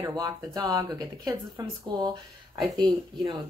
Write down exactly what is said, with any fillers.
or walk the dog, go get the kids from school. I think, you know,